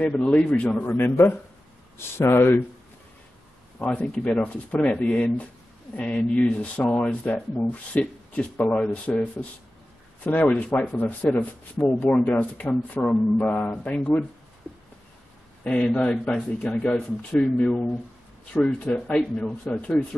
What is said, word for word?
a bit of leverage on it, remember, so I think you're better off just put them out the end and use a size that will sit just below the surface. So now we just wait for the set of small boring barrels to come from uh, Banggood, and they're basically going to go from two mil through to eight mil, so two, three